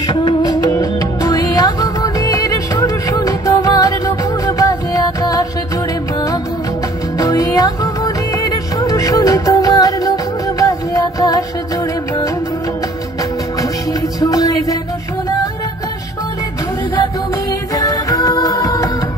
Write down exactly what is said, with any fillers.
ওই আগমনীর সুর শুনে তোমার নূপুর বাজে আকাশ জুড়ে মাগো, ওই আগমনীর সুর শুনে তোমার নূপুর বাজে আকাশ জুড়ে মাগো। খুশির ছোঁয়ায় যেন সোনার আকাশ বলে দুর্গা তুমি জাগো।